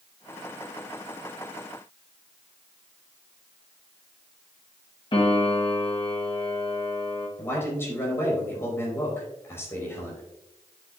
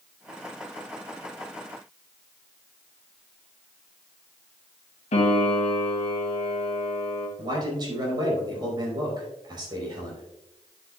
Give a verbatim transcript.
Why didn't you run away when the old man woke? Asked Lady Helen.